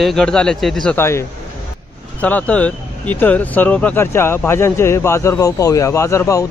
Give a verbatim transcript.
घट झाल्याचे दिसत आहे। चला तर इतर सर्व प्रकारच्या भाज्यांचे बाजारभाव पाहूया। बाजारभाव